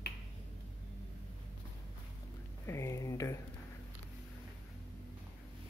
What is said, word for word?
and